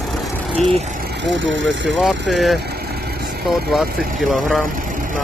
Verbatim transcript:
і буду висівати сто двадцять кілограм